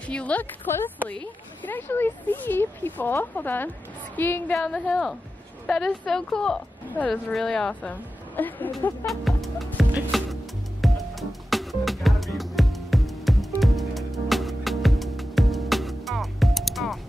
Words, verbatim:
If you look closely, you can actually see people, hold on, skiing down the hill. That is so cool. That is really awesome.